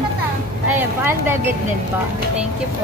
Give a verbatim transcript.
Ay, pan debit din po. Thank you po.